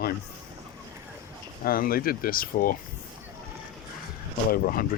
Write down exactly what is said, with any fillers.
time. And they did this for well over a hundred